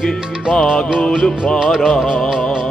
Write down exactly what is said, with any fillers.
পাগল পারা।